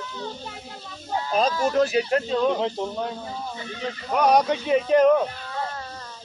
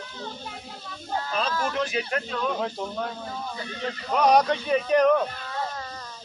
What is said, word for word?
आप फोटो देखते हो भाई, तोलना है। हाँ, आकाश देखते हो।